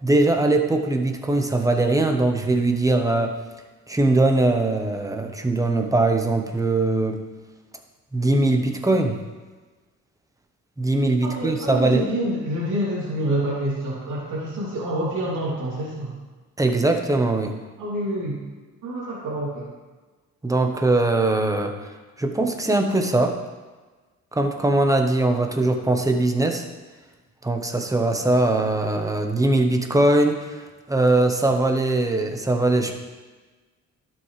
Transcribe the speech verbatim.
Déjà à l'époque, le Bitcoin, ça valait rien. Donc je vais lui dire, euh, tu me donnes, euh, tu me donnes par exemple euh, dix mille Bitcoins. dix mille Bitcoins, ça Je valait. viens, je viens d'inscrire ta question. Ta, ta question, c'est on revient dans le temps, c'est ça? Exactement, oui. Ah oui, oui, oui. Ah d'accord, ok. Donc euh, je pense que c'est un peu ça. Comme, comme on a dit, on va toujours penser business. Donc ça sera ça, euh, dix mille Bitcoins. Euh, ça valait, ça valait, je